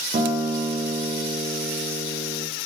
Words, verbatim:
(no speech)